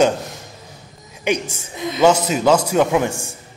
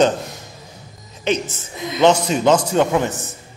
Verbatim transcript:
Eight. Last two. Last two, I promise.